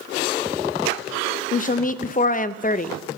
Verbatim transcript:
We shall meet before I am thirty.